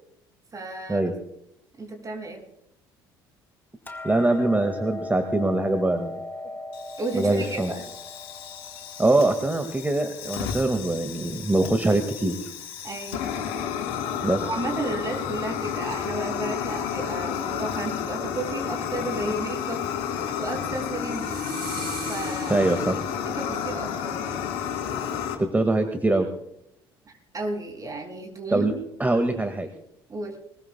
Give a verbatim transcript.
ايوه. فانت بتعمل ايه؟ لا انا قبل ما اسافر بساعتين ولا حاجه بقى ودي بجهز تريكة الشنطه. بقى. اه اصل انا كده كده وانا طاير ما ب- يعني ما باخدش حاجات كتير. ايوه. بس وعامة الولاد كلها كده، احنا بقى بناتنا بتبقى الموضوع فانسي بقى، تطلبي اكتر زي ميك اب واكسسوارز، ف ايوه صح. تفاصيل اكتر انت بتاخدوا حاجات كتير قوي. اوي يعني طب هدوم. ل- هقول لك على حاجه. قول.